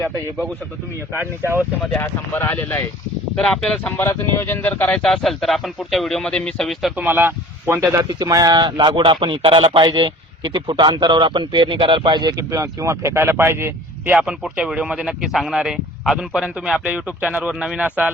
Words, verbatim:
आता हे बघू शकता तुम्ही, काढणीच्या अवस्थेमध्ये हा संबार आलेला आहे। तर आपल्याला संबाराचं नियोजन जर करायचं असेल तर आपण पुढच्या व्हिडिओमध्ये मी सविस्तर तुम्हाला कोणत्या जातीची लागवड आपण ही करायला पाहिजे, किती फूट अंतरावर आपण पेरणी करायला पाहिजे किंवा फेकायला पाहिजे ते आपण पुढच्या व्हिडिओमध्ये नक्की सांगणार आहे। अजूनपर्यंत तुम्ही आपल्या यूट्यूब चॅनलवर नवीन असाल